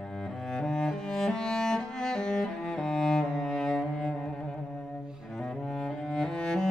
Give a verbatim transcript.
(no speech)